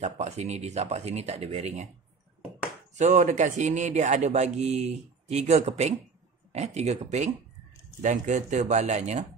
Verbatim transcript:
tapak sini, di tapak sini tak ada bearing eh. So dekat sini dia ada bagi tiga keping eh, tiga keping dan ketebalannya